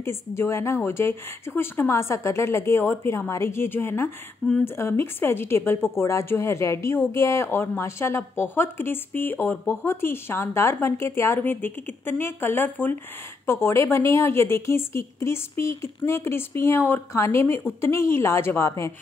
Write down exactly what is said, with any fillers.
किस जो है ना हो जाए, खुशनुमा सा कलर लगे। और फिर हमारे ये जो है ना मिक्स वेजिटेबल पकोड़ा जो है रेडी हो गया है और माशाल्लाह बहुत क्रिस्पी और बहुत ही शानदार बन के तैयार हुए। देखिए कितने कलरफुल पकोड़े बने हैं। ये देखें इसकी क्रिस्पी, कितने क्रिस्पी हैं और खाने में उतने ही लाजवाब हैं।